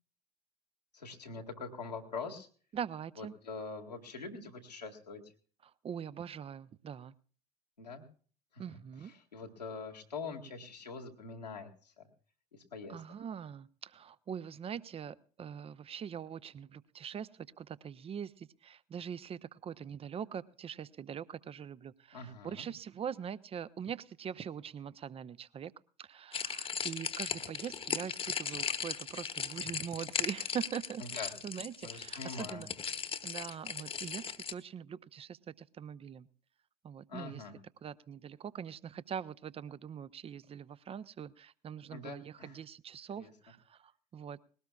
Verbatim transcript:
Слушайте, у меня такой к вам вопрос. Давайте. Вот, э, вы вообще любите путешествовать? Ой, обожаю, да. Да? Мгм. И вот, э, что вам чаще всего запоминается из поездок? Ага. Ой, вы знаете, э, вообще я очень люблю путешествовать, куда-то ездить. Даже если это какое-то недалекое путешествие, далекое тоже люблю. Больше Мгм. всего, знаете, у меня, кстати, я вообще очень эмоциональный человек. И в каждой поездке я испытываю какое-то просто бурю эмоций. Да, Знаете, тоже особенно, понимаю. да, вот. И я, кстати, очень люблю путешествовать автомобилем. Вот. Ну, если Мгм. это куда-то недалеко, конечно. Хотя вот в этом году мы вообще ездили во Францию. Нам нужно было Да? ехать десять часов. Интересно. Вот.